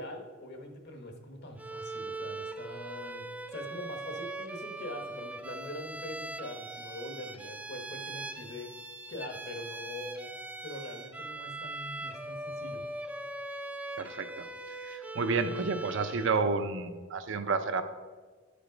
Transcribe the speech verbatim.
Obviamente, pero no es como tan fácil, o sea, está, o sea, es como más fácil irse y quedarse, pero mi plan no era nunca irme y quedarme, sino devolverme. Después fue que me quise quedar, pero no, pero realmente no es tan, no es tan sencillo. Perfecto. Muy bien, oye, pues ha sido un, ha sido un placer